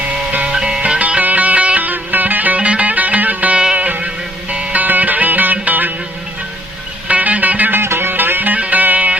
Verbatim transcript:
(no speech)